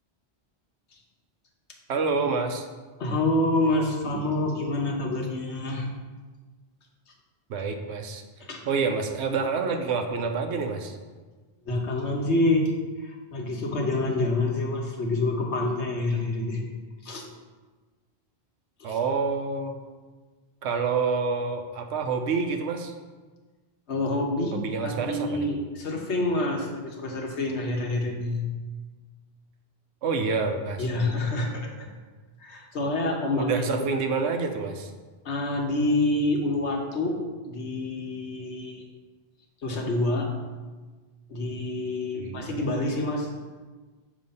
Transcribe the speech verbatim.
Halo Mas, Halo Mas Vano, gimana kabarnya? baik Mas. Oh iya Mas, eh, belakangan lagi ngelakuin apa aja nih Mas? Belakangan sih lagi suka jalan-jalan sih Mas, lagi suka ke pantai akhir-akhir ini. Oh, kalau apa hobi gitu Mas? Kalau hobi Hobinya Mas Faris lagi apa nih? surfing Mas, lagi suka surfing akhir-akhir ini. Oh iya Mas, Iya, soalnya udah ombaknya surfing di mana aja tuh Mas? ah, di Uluwatu, di Nusa Dua, di masih di Bali sih Mas.